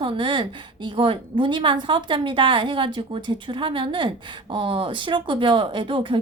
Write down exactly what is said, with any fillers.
저는 이거 무늬만 사업자입니다 해가지고 제출하면은 어 실업급여에도 결